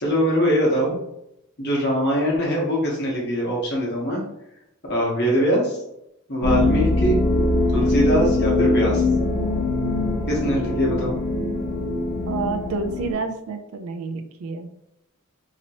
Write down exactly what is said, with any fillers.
चलो मेरे को ये बताओ, जो रामायण है वो किसने लिखी है? ऑप्शन देता हूँ मैं। अ, वेद व्यास, वाल्मीकि, तुलसीदास या फिर व्यास। किसने लिखी है बताओ? अ, तुलसीदास ने तो नहीं लिखी है।